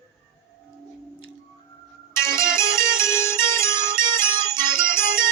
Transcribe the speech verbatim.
(no speech)